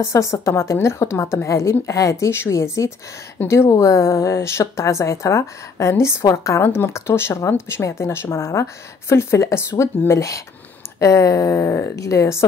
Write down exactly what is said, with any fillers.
صلصه الطماطم نرحو طماطم عالم عادي، شويه زيت، نديرو شطه زعتره، نصف ورقه رند، ما نكثروش الرند باش ما يعطيناش مراره، فلفل اسود، ملح.